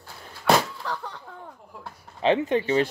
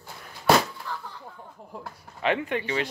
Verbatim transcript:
I didn't think it was